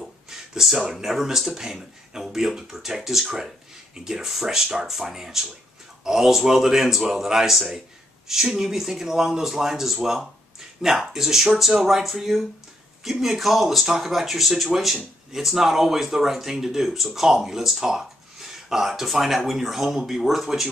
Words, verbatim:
The seller never missed a payment and will be able to protect his credit and get a fresh start financially. All's well that ends well, that I say. Shouldn't you be thinking along those lines as well? Now, is a short sale right for you? Give me a call. Let's talk about your situation. It's not always the right thing to do, so call me. Let's talk uh, to find out when your home will be worth what you